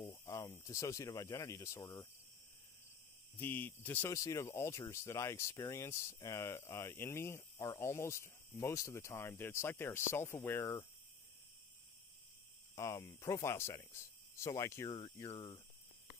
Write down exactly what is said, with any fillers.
um, dissociative identity disorder, the dissociative alters that I experience uh, uh, in me are almost, most of the time, it's like they're self-aware um, profile settings. So like your, your,